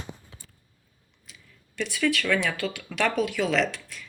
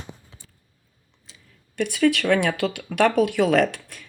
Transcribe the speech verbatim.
Підсвічування тут дабл ю ел і ді.